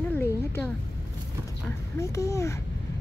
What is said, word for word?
nó liền hết trơn à, mấy cái